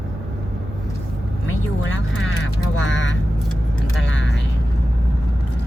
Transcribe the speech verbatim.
ไม่อยู่แล้วค่ะเพราะว่าอันตราย